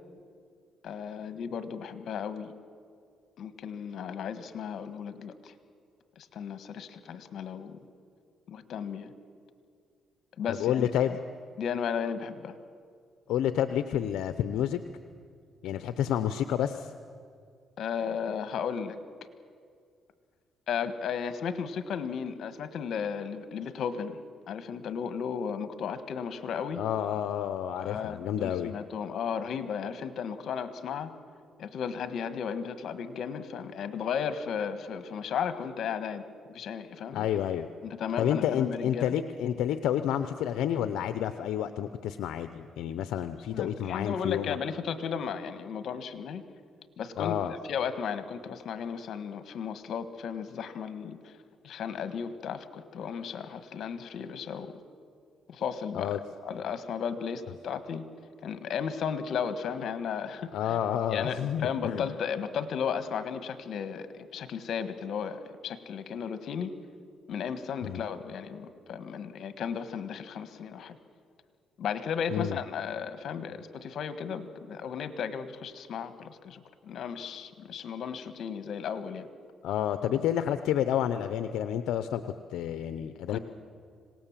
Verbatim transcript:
آه دي برضو بحبها قوي. ممكن آه، لو عايز اسمها اقولهولك دلوقتي. استنى اسرشلك على اسمها لو مهتم يعني. طب بس قول لي يعني طيب دي انواع الاغاني اللي بحبها. قول لي طيب ليك في ال- في الميوزك، يعني بتحب تسمع موسيقى بس؟ أه هقول لك. أه آه، يعني سمعت موسيقى لمين؟ انا سمعت ل- ل- لبيتهوفن. عارف انت له له مقطوعات كده مشهوره اه قوي. اه اه عارفها آه جامدة دول أوي. سمعتهم، اه رهيبه. يعني عارف انت المقطوعه لما بتسمعها يعني بتفضل هاديه هاديه وبعدين بتطلع بيك جامد، فاهم؟ يعني بتغير في في, في مشاعرك وانت قاعد عادي، مفيش اي، فاهم؟ ايوه ايوه. انت طب تمام انا انت تمام انت يا انت رجاله. ليك انت ليك توقيت معين بتشوف الاغاني، ولا عادي بقى في اي وقت ممكن تسمع عادي؟ يعني مثلا بص في انا توقيت يعني زي معين ما في بقول لك يوم كده بقالي ولا؟ فتره طويله ما يعني الموضوع مش في دماغي. بس كنت في اه اوقات معينه كنت بسمع اغاني مثلا في المواصلات، فاهم؟ الزحمه ال- الخنقه دي وبتاع، فكنت بقوم مش حاطط الهاند فري يا باشا و- وفاصل بقى. اه أقعد اسمع بقى البلاي ليست بتاعتي. كان ايام الساوند كلاود، فاهم يعني انا اه اه يعني فاهم. بطلت بطلت اللي هو اسمع اغاني بشكل بشكل ثابت، اللي هو بشكل كانه روتيني من ايام الساوند مم. كلاود يعني. من يعني الكلام ده مثلا داخل في خمس سنين او حاجه. بعد كده بقيت مثلا مم. آه، فاهم سبوتيفاي وكده، اغنيه بتعجبك بتخش تسمعها وخلاص كده شكرا. انما مش مش الموضوع مش روتيني زي الاول يعني. اه طب انت ايه اللي خلاك تبعد قوي عن الاغاني كده؟ ما انت اصلا كنت آه، يعني ادام كنت